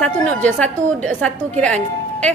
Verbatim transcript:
Satu note je, satu satu kiraan.